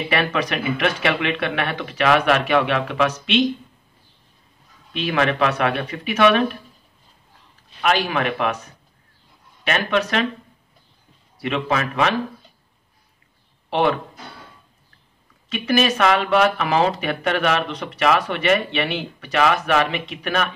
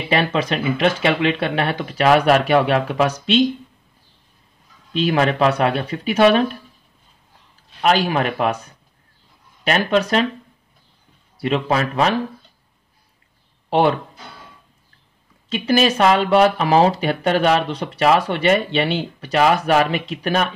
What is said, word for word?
ten percent interest calculate करना है तो पचास हज़ार क्या हो गया आपके पास पी पी हमारे पास आ गया फिफ्टी थाउजेंड, आई हमारे पास ten percent zero point one, और कितने साल बाद अमाउंट तिहत्तर हज़ार दो सौ पचास हो जाए, यानी पचास हज़ार में कितना